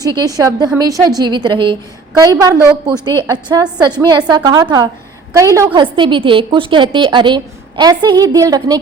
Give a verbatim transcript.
के शब्द हमेशा जीवित रहे। कई बार लोग पूछते, अच्छा सच में ऐसा कहा था? कई लोग हंसते भी थे, कुछ कहते अरे ऐसे ही दिल रखने